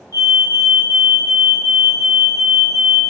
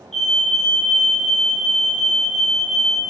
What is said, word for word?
(no speech)